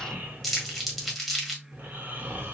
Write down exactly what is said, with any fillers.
(no speech)